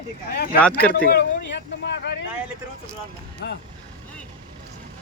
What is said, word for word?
हात करते